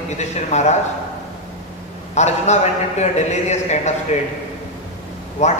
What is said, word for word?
Yudhishthira Maharaj, Arjuna went into a delirious kind of state. What